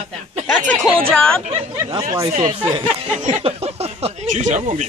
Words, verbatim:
That's a cool job. That's why he's so upset. Jeez, everyone be